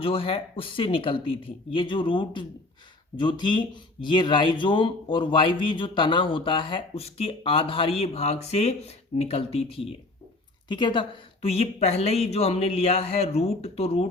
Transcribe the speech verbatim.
जो है उससे निकलती थी। ये जो रूट जो थी ये राइजोम और वायवीय जो तना होता है उसके आधारीय भाग से निकलती थी ये, ठीक है था। तो ये पहले ही जो हमने लिया है रूट, तो रूट